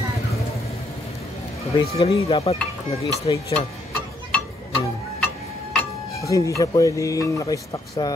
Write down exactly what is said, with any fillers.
So basically, dapat nag-i-straight siya. Ayan. Kasi hindi siya pwedeng naka-stack sa